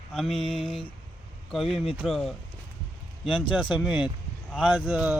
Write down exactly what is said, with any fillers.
आम्ही कवी मित्र यांच्या समेत आज